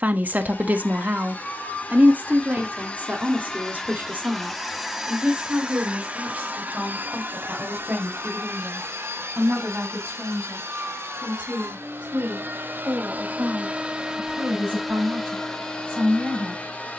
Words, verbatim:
Fanny set up a dismal howl. An instant later, Sir Honesty was pushed aside, and Miss Calhoun was anxiously trying to comfort her old friend through the window. Another ragged stranger, till two, three, four, or five, appeared as if by magic, some near her,